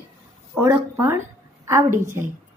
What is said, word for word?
ઓળખ પણ આવડી જાય।